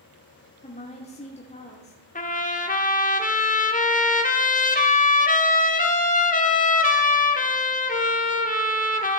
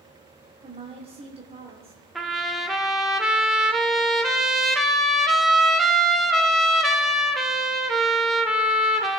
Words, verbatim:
Her mind seemed to pause.